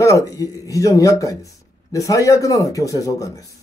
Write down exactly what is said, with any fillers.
だから非常に厄介です。で、最悪なのは強制送還です。